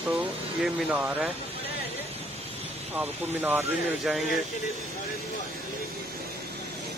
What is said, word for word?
तो ये मीनार है, आपको मीनार भी मिल जाएंगे।